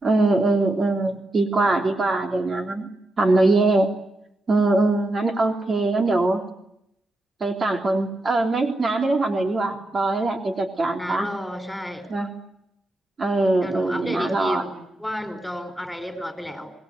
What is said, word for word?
เออเออเออดีกว่าดีกว่าเดี๋ยวนะทำแล้วแย่เออเอองั้นโอเคงั้นเดี๋ยวไปต่างคนเออไม่น้าไม่ได้ทำอะไรนี่หว่าปอนั่นแหละไปจัดการซะน้ารอใช่นะเออเดี๋ยวหเออนูอัปเดตอีกทีน้ารอ ว่าหนูจองอะไรเรียบร้อยไปแล้ว